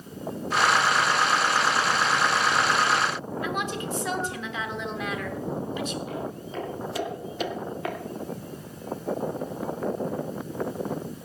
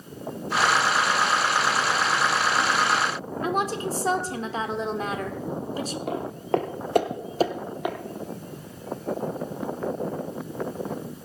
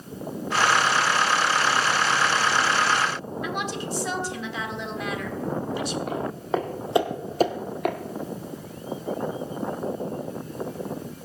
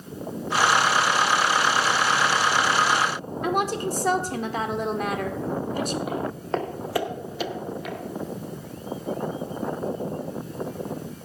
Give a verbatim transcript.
I want to consult him about a little matter. Would you...